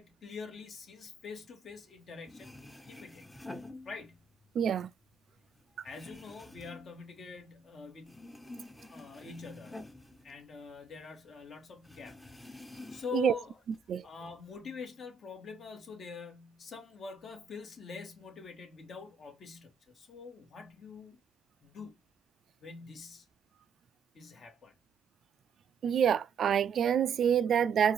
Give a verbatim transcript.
clearly sees face-to-face interaction immediately, right? Yeah. As you know, we are communicate uh, with uh, each other, and uh, there are uh, lots of gap. Yes, you So, can say. uh, motivational problem also there. Some worker feels less motivated without office structure. So, what you do when this is happened? Yeah, I can say that that's